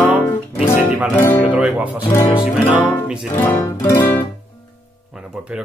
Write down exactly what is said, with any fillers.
no, mi settima la, si lo trové qua fa sol, si me no, mi settima la. Bueno, pues espero